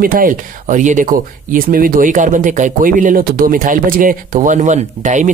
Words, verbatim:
methyl, और ये देखो इसमें भी दो ही कार्बन थे, कोई भी ले लो तो दो मिथाइल बच गए, तो वन वन डाई